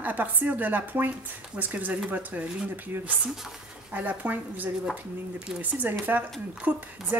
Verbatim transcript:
À partir de la pointe, où est-ce que vous avez votre ligne de pliure ici, à la pointe où vous avez votre ligne de pliure ici, vous allez faire une coupe diagonale.